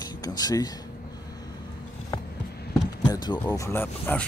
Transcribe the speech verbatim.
You can see it will overlap